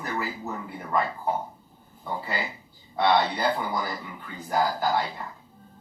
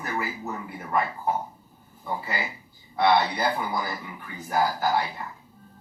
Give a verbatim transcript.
the rate wouldn't be the right call. Okay, uh, you definitely want to increase that that I PAC.